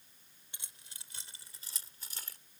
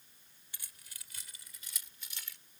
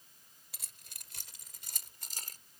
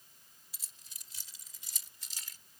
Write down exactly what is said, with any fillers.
(no speech)